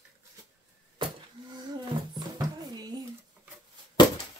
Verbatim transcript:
Oh, it's so tiny.